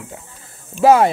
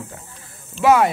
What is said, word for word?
Bye.